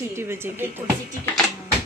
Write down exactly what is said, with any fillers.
सीटी बजेगी तो